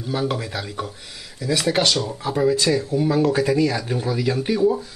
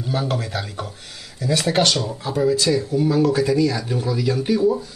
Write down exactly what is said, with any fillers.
mango metálico. En este caso aproveché un mango que tenía de un rodillo antiguo,